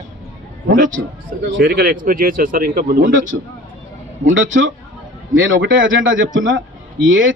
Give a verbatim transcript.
ఉండొచ్చు చేరికలు ఎక్స్పెక్ట్ చేయొచ్చు సార్, ఇంకా ఉండొచ్చు ఉండొచ్చు నేను ఒకటే అజెండా చెప్తున్నా, ఏ